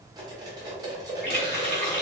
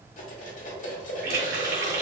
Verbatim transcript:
(no speech)